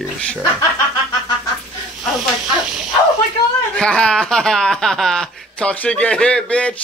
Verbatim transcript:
Show. I was like, I, oh my god! Talk shit, get hit, bitch.